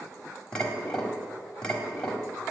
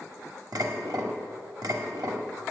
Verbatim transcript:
(no speech)